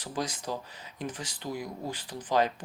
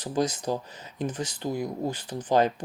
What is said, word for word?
особисто інвестую у StoneVibe